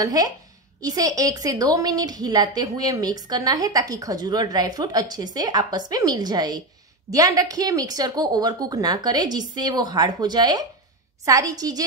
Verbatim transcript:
है। इसे एक से दो मिनट हिलाते हुए मिक्स करना है ताकि खजूर और ड्राई फ्रूट अच्छे से आपस में मिल जाए। ध्यान रखिए मिक्सचर को ओवरकुक ना करें जिससे वो हार्ड हो जाए। सारी चीजें